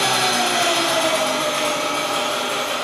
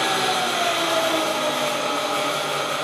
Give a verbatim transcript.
(no speech)